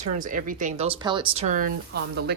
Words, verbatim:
turns everything. Those pellets turn um, the liquid